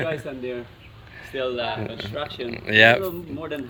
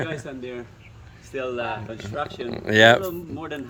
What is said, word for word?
guys on there, still uh, construction. Yeah. A little more than